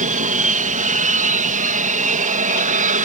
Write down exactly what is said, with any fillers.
(no speech)